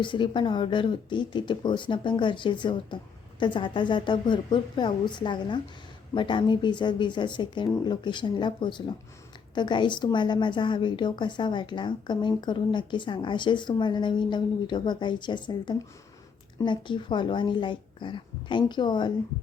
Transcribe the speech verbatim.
दुसरी पण ऑर्डर होती, तिथे पोहोचणं पण गरजेचं होतं. तर जाता जाता भरपूर पाऊस लागला, बट आम्ही भिजत भिजत सेकंड लोकेशनला पोचलो. तर गाईज, तुम्हाला माझा हा व्हिडिओ कसा वाटला कमेंट करून नक्की सांगा. असेच तुम्हाला नवीन नवीन व्हिडिओ बघायचे असेल तर नक्की फॉलो आणि लाईक करा. Thank you all.